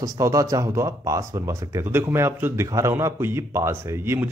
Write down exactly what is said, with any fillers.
सस्ता होता, चाहो तो आप पास बनवा सकते हैं। तो देखो मैं आप जो दिखा रहा हूँ ना आपको, ये पास है, ये मुझे